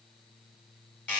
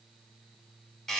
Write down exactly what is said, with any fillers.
(no speech)